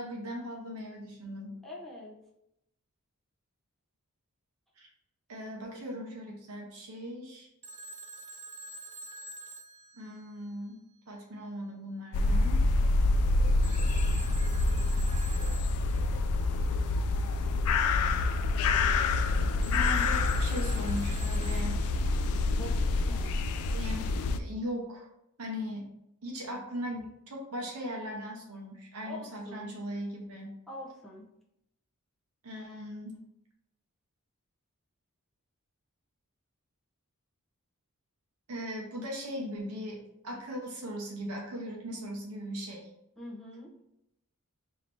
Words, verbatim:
Birden fazla meyve düşündüm. Ee, bakıyorum şöyle güzel bir şey. Hmm, tatmin olmadım bunlardan. Ben bir şey sormuş böyle. Yani yok. Hani hiç aklına çok başka yerlerden sormuş. Aynı bu satranç Olsun. olayı gibi. Hmm, e, bu da şey gibi bir akıl sorusu gibi, akıl yürütme sorusu gibi bir şey. Hı hı.